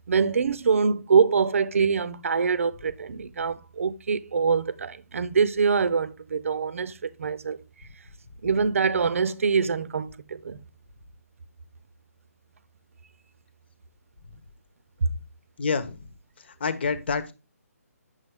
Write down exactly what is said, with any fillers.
When things don't go perfectly, I'm tired of pretending I'm okay all the time. And this year, I want to be the honest with myself. Even that honesty is uncomfortable. Yeah, I get that